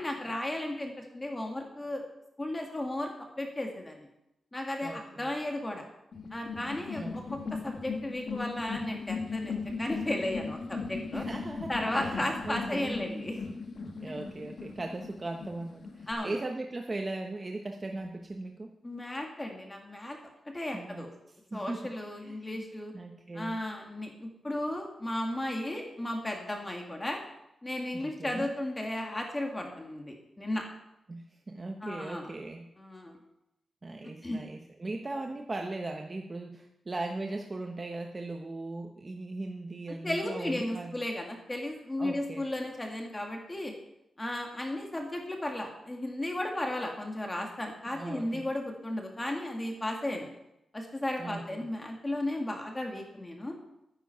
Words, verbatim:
నాకు రాయాలంటే ఇంట్రెస్ట్ ఉండే హోంవర్క్ స్కూల్ డేస్‌లో హోంవర్క్ కంప్లీట్ చేసేదాన్ని. నాకది ఓకే. అర్థమయ్యేది కూడా. ఆహ్, కానీ ఒక్కొక్క సబ్జెక్ట్ వీక్ వల్ల నేను టెన్త్ నిజంగానే ఫెయిల్ అయ్యాను ఒక సబ్జెక్ట్‌లో. తర్వాత రాసి పాస్ అయ్యానులెండి. ఓకే. ఓకే. కథ సుఖాంతం అన్నమాట. ఏ అవును. సబ్జెక్ట్‌లో ఫెయిల్ అయ్యారు? ఏది కష్టంగా అనిపించింది మీకు? మ్యాథ్స్ అండి. నాకు మ్యాథ్స్ ఒక్కటే ఎక్కదు. Social, English okay. ఆహ్, అన్ని. ఇప్పుడు మా అమ్మాయి, మా పెద్దమ్మాయి కూడా నేను ఇంగ్లీష్ ఓకే. చదువుతుంటే ఆశ్చర్యపడుతుంది నిన్న. ఆ! ఓకే. ఓకే. ఆ! నైస్. నైస్. మిగతావన్నీ పర్లేదా అండి? ఇప్పుడు లాంగ్వేజెస్ కూడా ఉంటాయి గదా! తెలుగు, ఈ హిందీ తెలుగు అందులో మీడియం ఉంటారు. స్కూలే గదా! Telugu medium okay. స్కూల్‌లోనే చదివాను కాబట్టి ఆహ్, అన్ని సబ్జెక్టులు పర్లా. హిందీ గూడా పర్వాలా కొంచెం రాస్తాను. కాతే హిందీ ఓకే. గూడా గుర్తుండదు. కానీ అది పాసయ్యాను. ఫస్ట్ సారే పాసయ్యాను. ఓకే. మ్యాథ్స్‌లోనే బాగా వీక్ నేను.